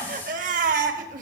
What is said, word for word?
(no speech)